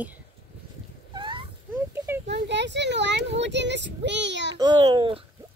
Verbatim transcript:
Mom, there's an orange holding this wheel. Oh.